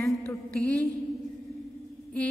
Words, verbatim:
तो टी